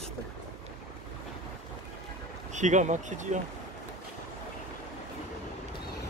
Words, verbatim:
기가 막히지요.